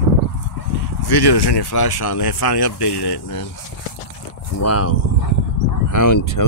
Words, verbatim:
Video to turn your flash on. They finally updated it, man. Wow. How intelligent.